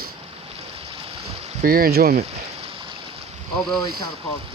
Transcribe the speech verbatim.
for your enjoyment. Although he kind of paused